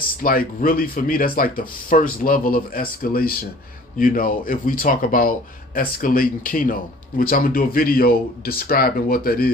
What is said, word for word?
It's like really for me, that's like the first level of escalation. You know, if we talk about escalating Kino, which I'm gonna do a video describing what that is.